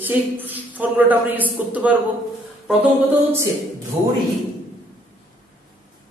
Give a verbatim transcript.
সেই ফর্মুলাটা আমরা ইউজ করতে পারবো। প্রথম কথা হচ্ছে ধরি